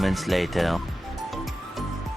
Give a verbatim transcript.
Moments later.